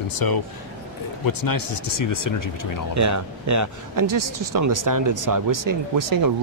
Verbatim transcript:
And so what's nice is to see the synergy between all of them. Yeah, yeah. And just, just on the standard side, we're seeing, we're seeing a